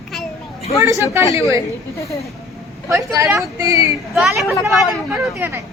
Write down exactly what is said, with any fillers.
बडीशेप खाल्ली होय.